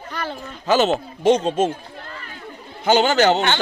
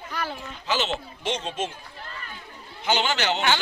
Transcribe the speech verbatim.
ভালো ভালো বউ গো বউ ভালো না বেয়া